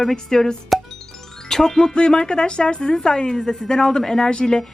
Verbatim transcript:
görmek istiyoruz. Çok mutluyum arkadaşlar. Sizin sayenizde, sizden aldığım enerjiyle